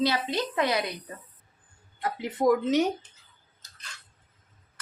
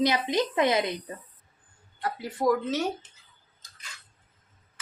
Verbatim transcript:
आपली तयार आहे. इथं आपली फोडणी